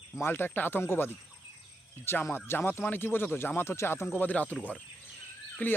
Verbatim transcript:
মালটা একটা আতঙ্কবাদী। জামাত জামাত মানে কি বোঝো তো? জামাত হচ্ছে আতঙ্কবাদীর আতুর ঘর।